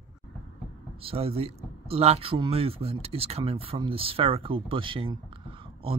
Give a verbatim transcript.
So the lateral movement is coming from the spherical bushing on